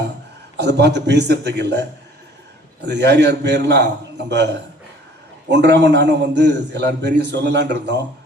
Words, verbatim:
அதை பார்த்து பேசுறதுக்கு இல்லை. அது யார் யார் பேர்லாம் நம்ம ஒன்றாம நானும் வந்து எல்லார் பேரையும் சொல்லலான் இருந்தோம்.